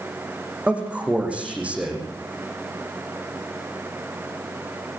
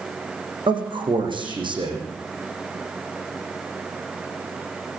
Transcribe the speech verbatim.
"Of course," she said.